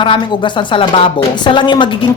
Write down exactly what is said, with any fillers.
maraming ugasan sa lababo, isa lang yung magiging